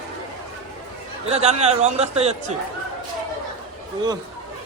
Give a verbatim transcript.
এটা জানেন রং রাস্তায় যাচ্ছে।